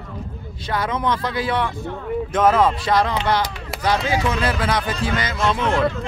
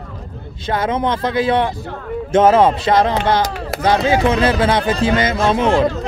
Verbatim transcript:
شهرام موفق یا داراب. شهرام و ضربه کرنر به نفع تیم مامور.